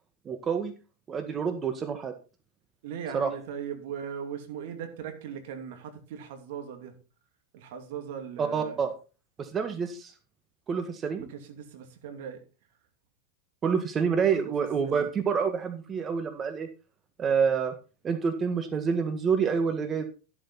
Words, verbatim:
وقوي وقادر يرد ولسانه حاد. ليه يا عم؟ بصراحة. طيب و... واسمه ايه ده التراك اللي كان حاطط فيه الحظاظة ده؟ الحظاظة اه اللي اه بس ده مش دس، كله في ما السليم. كانش دس بس كان رايق. كله في السليم رايق، كله في و- وفي السليم. بار قوي بحبه فيه قوي لما قال ايه، آه انتوا الاتنين مش نازل لي من زوري، ايوه اللي جاي